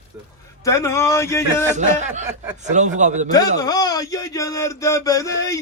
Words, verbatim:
Tenha gecelerde Sıra Ufuk abi de. Tenha gecelerde beni